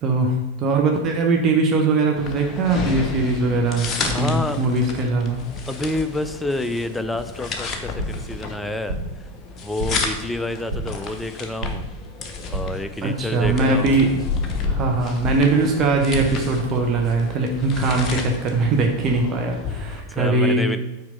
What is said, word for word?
तो तो और बताइए, अभी टीवी शोज वगैरह कुछ देखते हैं आप, ये सीरीज वगैरह हाँ, मूवीज के अलावा? अभी बस ये द लास्ट ऑफ अस का सेकंड सीज़न आया है, वो वीकली वाइज आता था, वो देख रहा हूँ। और एक रीचर अच्छा, देख मैं भी हाँ हाँ मैंने भी उसका आज ये एपिसोड फोर लगाया था, लेकिन काम के चक्कर में देख ही नहीं पाया। मैंने भी